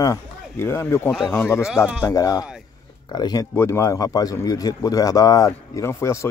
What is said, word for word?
Ah, Irã é meu conterrâneo lá da cidade de Tangará. Cara, é gente boa demais, um rapaz humilde, gente boa de verdade. Irã foi açougueiro.